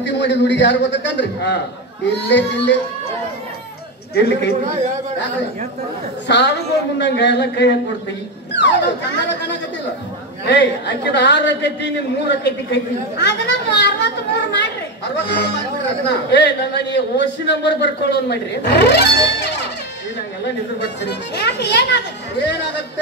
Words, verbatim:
ಮಾಡಿದ ಹುಡುಗಿ ಯಾರು ಗೊತ್ತೇನ್ರಿ? ಇಲ್ಲೇ ಇಲ್ಲಿ ಇರ್ಲಿಕ್ಕೆ ಸಾಲುಗಳು ಮುಂದಂಗ ಎಲ್ಲ ಕೈ ಕೊಡ್ತೀವಿ. ಏಯ್ ಅಕ್ಕಿದ ಆರು ಆಕೈತಿ, ನಿನ್ ಮೂರ್ ಆಕೈತಿ ಕೈತಿ. ಏ ನನ್ನ ನೀ ಓಸಿ ನಂಬರ್ ಬರ್ಕೊಳ್ಳೋನ್ ಮಾಡ್ರಿ. ಎಲ್ಲ ನಿಂದ್ರ ಬರ್ತೀರಿ. ಏನಾಗತ್ತೆ?